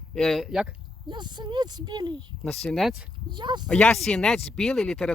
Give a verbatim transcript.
Е, як? Ясінець білий. Насінець? Ясінець. Ясінець білий, літера